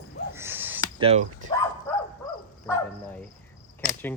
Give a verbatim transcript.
Stoked for the night. Catching